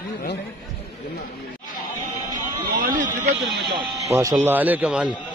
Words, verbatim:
مواليد لبدر المجال. ما شاء الله عليك يا معلم.